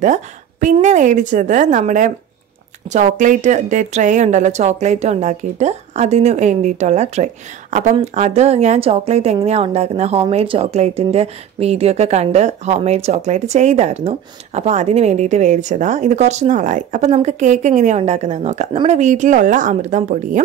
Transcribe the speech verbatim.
പിന്നെ മേടിച്ചത് നമ്മുടെ ചോക്ലേറ്റിൻ്റെ ട്രേ ഉണ്ടല്ലോ, ചോക്ലേറ്റ് ഉണ്ടാക്കിയിട്ട് അതിന് വേണ്ടിയിട്ടുള്ള ട്രേ. അപ്പം അത് ഞാൻ ചോക്ലേറ്റ് എങ്ങനെയാണ് ഉണ്ടാക്കുന്നത്, ഹോം മെയ്ഡ് ചോക്ലേറ്റിൻ്റെ വീഡിയോ ഒക്കെ കണ്ട് ഹോം മെയ്ഡ് ചോക്ലേറ്റ് ചെയ്തായിരുന്നു. അപ്പോൾ അതിന് വേണ്ടിയിട്ട് മേടിച്ചതാണ്. ഇത് കുറച്ച് നാളായി. അപ്പം നമുക്ക് കേക്ക് എങ്ങനെയാണ് ഉണ്ടാക്കുന്നതെന്ന് നോക്കാം. നമ്മുടെ വീട്ടിലുള്ള അമൃതം പൊടിയും